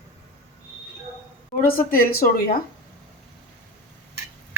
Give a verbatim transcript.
थोडंसं तेल सोडूया.